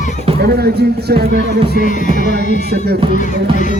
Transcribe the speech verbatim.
Hemen I T'nin içeriden arasın, hemen I T'nin sepeti, hemen I T'nin